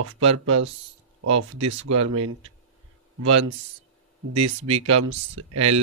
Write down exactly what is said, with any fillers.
of purpose of this government. Once this becomes a